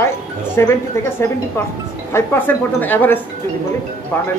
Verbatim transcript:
seventy থেকে seventy five percent পর্যন্ত average যদি বলি বার্নার